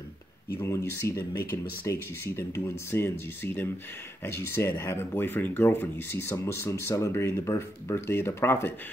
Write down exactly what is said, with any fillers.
Even when you see them making mistakes, you see them doing sins, you see them, as you said, having boyfriend and girlfriend, you see some Muslims celebrating the birth, birthday of the Prophet.